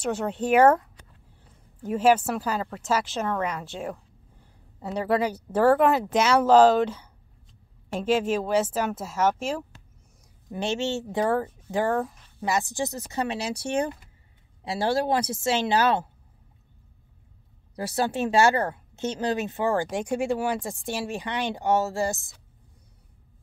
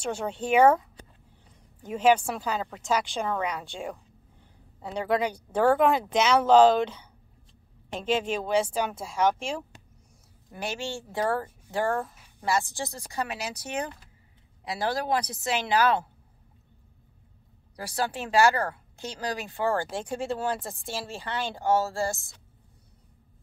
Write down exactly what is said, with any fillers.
are here, you have some kind of protection around you. And they're going to they're going to download and give you wisdom to help you. Maybe their their messages is coming into you, and they're the ones who say no. There's something better. Keep moving forward. They could be the ones that stand behind all of this